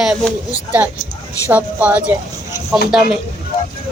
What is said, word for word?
এবং উস্তা সব পাওয়া যায় কম দামে।